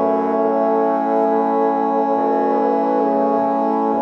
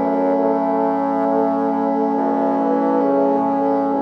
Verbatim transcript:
(no speech)